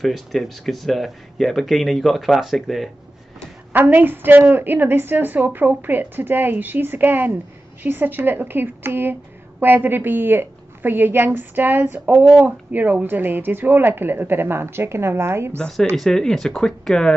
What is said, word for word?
first dibs because uh, yeah, but Gaynor, you got a classic there. And they still, you know, they're still so appropriate today. She's again, she's such a little cutie, whether it be for your youngsters or your older ladies. We all like a little bit of magic in our lives. That's it. It's a, yeah, it's a quick. Uh